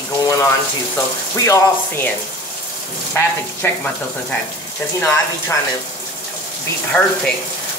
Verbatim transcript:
going on too. So we all sin. I have to check myself sometimes. Because, you know, I be trying to be perfect.